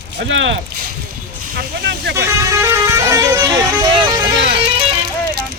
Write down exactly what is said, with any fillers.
હજાર. આ કોણ નામ છે ભાઈ? રામદેવ.